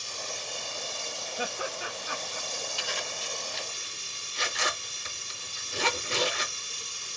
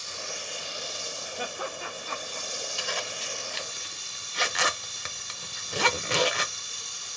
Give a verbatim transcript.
(no speech)